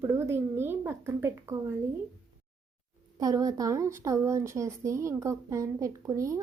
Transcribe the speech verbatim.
ఇప్పుడు దీన్ని పక్కన పెట్టుకోవాలి. తర్వాత స్టవ్ ఆన్ చేసి ఇంకొక ప్యాన్ పెట్టుకుని